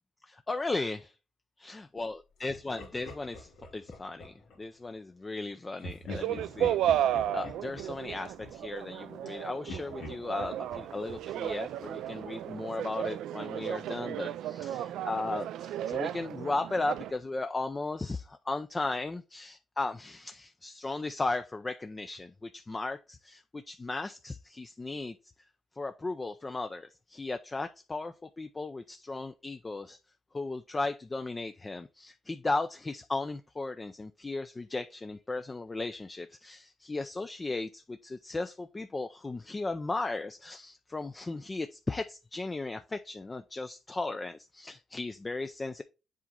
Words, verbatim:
Oh, really? Well, this one, this one is is funny. This one is really funny. Let me see. Uh, there's so many aspects here that you can read. I will share with you uh, a, P- a little P D F where you can read more about it when we are done. But uh, so we can wrap it up because we are almost on time. Um, strong desire for recognition, which marks, which masks his needs for approval from others. He attracts powerful people with strong egos who will try to dominate him. He doubts his own importance and fears rejection in personal relationships. He associates with successful people whom he admires, from whom he expects genuine affection, not just tolerance. He is very sensitive